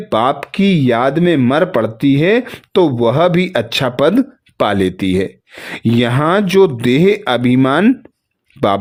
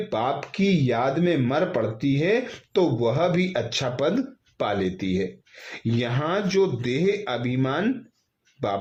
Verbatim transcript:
बाप की याद में मर पड़ती है तो वह भी अच्छा पद पा लेती है। यहाँ जो देह अभिमान